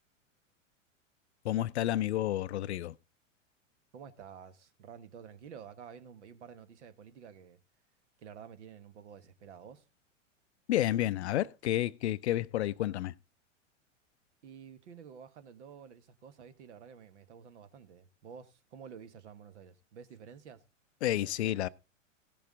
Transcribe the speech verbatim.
¿Cómo está el amigo Rodrigo? ¿Cómo estás, Randy? ¿Todo tranquilo? Acá viendo un, hay un par de noticias de política que, que la verdad me tienen un poco desesperado. ¿Vos? Bien, bien. A ver, ¿qué, qué, qué ves por ahí? Cuéntame. Y estoy viendo que va bajando el dólar y esas cosas, ¿viste? Y la verdad que me, me está gustando bastante. ¿Vos cómo lo viste allá en Buenos Aires? ¿Ves diferencias? Ey, sí, la